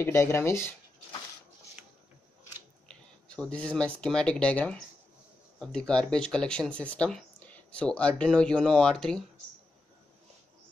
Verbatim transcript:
diagram is, so this is my schematic diagram of the garbage collection system. So Arduino Uno R three,